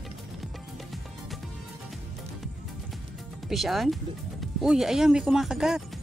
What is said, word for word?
Fish on? Uy, ayan, may kumakagat.